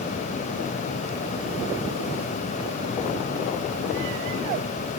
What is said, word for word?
(no speech)